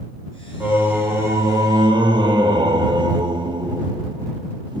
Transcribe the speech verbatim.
Oh.